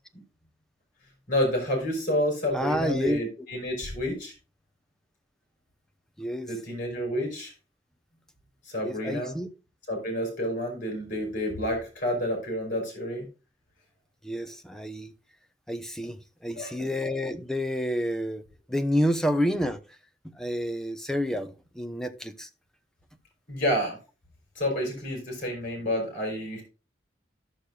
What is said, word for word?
No, the, have you saw Ah, Sabrina yes, the Teenage Witch? The yes, Teenager Witch? yes. I Sabrina? see. Sabrina Spellman, the, the, the black cat that appeared on that series? Yes, I I see. I see the the the new Sabrina uh, serial in Netflix. Yeah. So basically it's the same name, but I